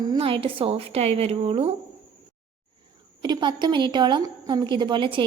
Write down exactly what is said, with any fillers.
നന്നായിട്ട് സോഫ്റ്റായി വരുവുള്ളൂ. ഒരു പത്ത് മിനിറ്റോളം നമുക്കിതുപോലെ